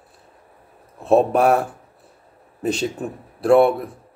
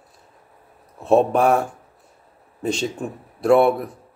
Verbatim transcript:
roubar, mexer com droga.